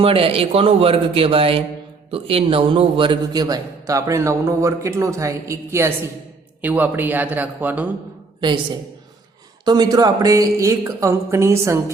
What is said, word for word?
મળ્યા એ કોનો વર્ગ કહેવાય? તો એ નવનો વર્ગ કહેવાય. તો આપણે નવનો વર્ગ કેટલો થાય? એક્યાસી. એવું આપણે યાદ રાખવાનું રહેશે. તો મિત્રો આપણે એક અંકની સંખ્યા